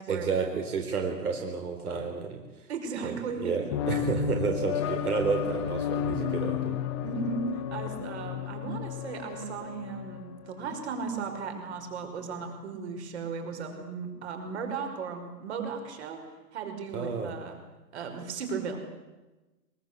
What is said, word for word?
Exactly. So he's trying to impress him the whole time, and, exactly. and yeah, that sounds good. And I love that also. He's a good actor. Mm-hmm. I, um, I want to say I saw him the last time I saw Patton Oswalt was on a Hulu show. It was a, a Murdoch or a Modoc show. Had to do with uh, uh, supervillain.